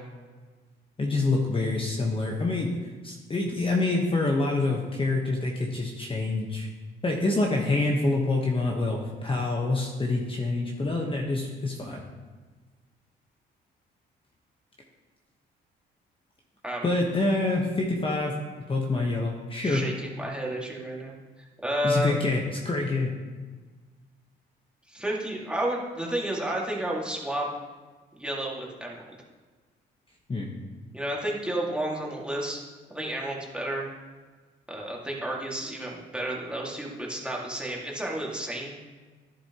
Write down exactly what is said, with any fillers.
They just look very similar. I mean, s- it- I mean, for a lot of the characters, they could just change. Like it's like a handful of Pokemon, well, pals that he changed, but other than that, it's it's fine. I'm But uh, fifty-five Pokemon Yellow, sure, shaking my head at you right now. it's a Uh, good game. It's a great game. fifty. I would. The thing is, I think I would swap yellow with emerald. Hmm. You know, I think yellow belongs on the list. I think emerald's better. Uh, I think Arceus is even better than those two, but it's not the same. It's not really the same.